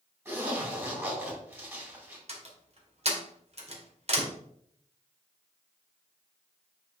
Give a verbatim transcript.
(no speech)